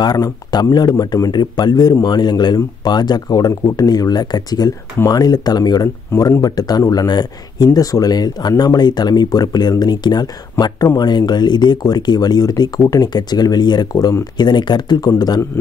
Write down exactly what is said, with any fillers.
காரணம், தமிழ்நாடு மட்டுமின்றி பல்வேறு மாநிலங்களிலும் பாஜகவுடன் கூட்டணியில் உள்ள கட்சிகள் மாநில தலைமையுடன் முரண்பட்டுத்தான் உள்ளன. இந்த சூழலில் அண்ணாமலை தலைமை பொறுப்பில் இருந்து நீக்கினால் மற்ற மாநிலங்களில் இதே கோரிக்கையை வலியுறுத்தி கூட்டணி கட்சிகள் வெளியேறக்கூடும். இதனை கருத்தில் கொண்டுதான்